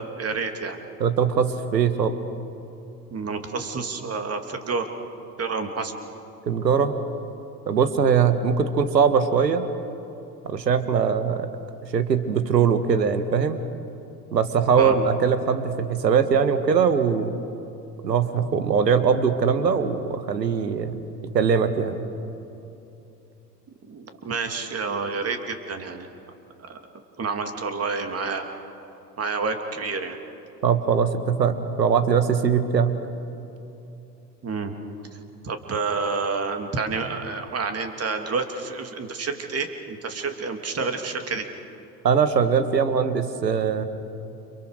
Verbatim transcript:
يا ريت يعني. طب أنت متخصص في إيه طب؟ أنا متخصص آه، في تجارة تجارة ومحاسبة. في تجارة؟ بص هي ممكن تكون صعبة شوية علشان احنا شركة بترول وكده يعني فاهم. بس هحاول اه أكلم حد في الحسابات يعني وكده واللي هو في مواضيع القبض والكلام ده وأخليه يكلمك يعني. ماشي، آه، يا ريت جدا يعني. كنت عملت والله معايا معايا واجب كبير يعني. طب خلاص اتفقنا، ابعت لي بس السي في بتاعك. مم. طب آه، انت يعني آه، يعني انت دلوقتي في في- انت في شركة ايه؟ انت في شركة بتشتغلي في الشركة دي؟ أنا شغال فيها مهندس